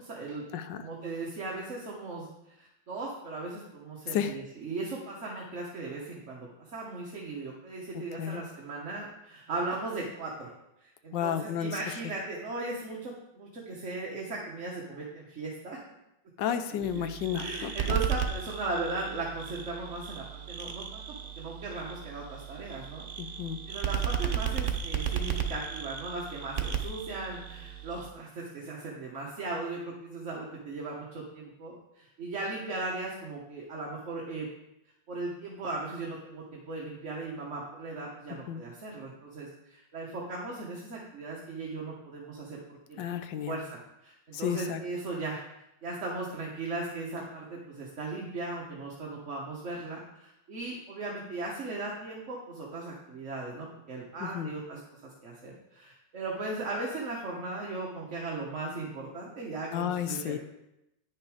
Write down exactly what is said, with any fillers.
El, como Ajá. te decía, a veces somos dos, pero a veces podemos ser Sí. diez. Y eso pasa, no creas que de vez en cuando, pasa muy seguido. Yo creo que siete días a la Okey. semana hablamos de cuatro. Guau, Entonces, no, no está sí. imagínate, ¿no? Es mucho mucho que se esa comida se convierte en fiesta. Ay, sí, me imagino. Entonces, esta persona, la verdad, la concentramos más en la parte no no tanto porque no querramos que haga otras tareas, ¿no? Ujú. Sino las partes más, este, significativas, ¿no? Las que más se ensucian, los trastes que se hacen demasiado. Yo creo que eso es algo que te lleva mucho tiempo. Y ya limpiar áreas como que a la mejor, eh, por el tiempo, a veces yo no tengo tiempo de limpiar y mi mamá por la edad, pues, ya no Ujú. puede hacerlo. Entonces, la enfocamos en esas actividades que ella y yo no podemos hacer por tiempo y Ah, por genial. fuerza. Sí, Entonces, exacto. eso ya, ya estamos tranquilas que esa parte, pues, está limpia, aunque nosotras no podamos verla. Y obviamente, ya si le da tiempo, pues, otras actividades, ¿no? Porque el patio Ujú. y otras cosas que hacer. Pero, pues, a veces en la jornada yo con que haga lo más importante, ya con Ay, sí. suficiente.